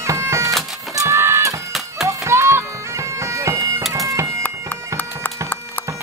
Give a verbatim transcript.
(no speech)